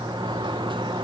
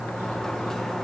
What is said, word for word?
(no speech)